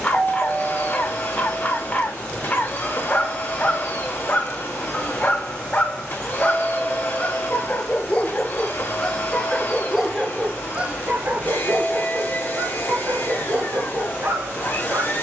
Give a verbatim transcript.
(no speech)